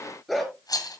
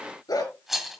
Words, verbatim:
(no speech)